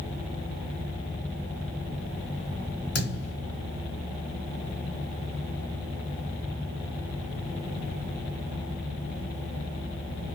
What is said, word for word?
(no speech)